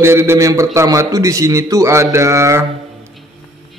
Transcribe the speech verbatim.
Dari dam yang pertama tuh di sini tuh ada